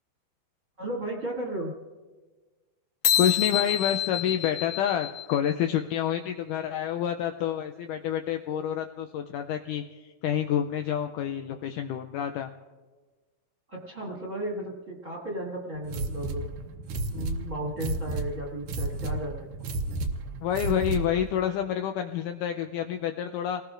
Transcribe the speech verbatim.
Hello भाई, क्या कर रहे हो? कुछ नहीं भाई, बस अभी बैठा था। कॉलेज से छुट्टियां हुई थी तो घर आया हुआ था, तो ऐसे ही बैठे बैठे बोर हो रहा था, तो सोच रहा था कि कहीं घूमने जाऊं, कहीं लोकेशन ढूंढ रहा था। अच्छा, मतलब अरे मतलब कि कहाँ पे जाने का प्लान है? मतलब माउंटेन साइड या बीच साइड, क्या जाना है? वही वही वही थोड़ा सा मेरे को कंफ्यूजन था, क्योंकि अभी वेदर थोड़ा